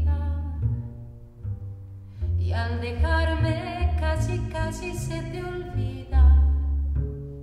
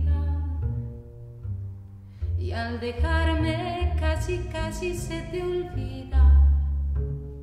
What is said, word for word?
y al dejarme casi casi se te olvida